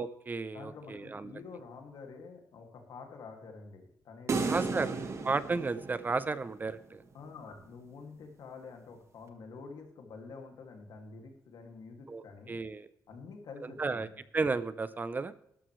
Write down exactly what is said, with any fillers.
Okay. దాంట్లో okay. మనకి hero అంతకి Ram గారే ఒక పాట రాసారండి. తనేంటంటే రాసారు. పాడడం కాదు సార్ రాసారేమో డైరెక్ట్‌గా. ఆ! 'నువ్వుంటే చాలే' అంటే ఒక సాంగ్ మెలోడియస్‌గా భలే ఉంటదండి. దాని లిరిక్స్ గాని, మ్యూజిక్స్ కానీ ఓకే. అన్నీ అదంతా కలిసొచ్చాయి. హిట్ అయిందనుకుంటా ఆ సాంగ్ గదా!